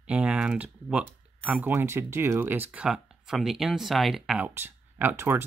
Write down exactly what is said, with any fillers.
And what I'm going to do is cut from the inside out, out towards